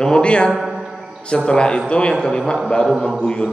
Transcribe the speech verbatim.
Kemudian setelah itu yang kelima baru mengguyur.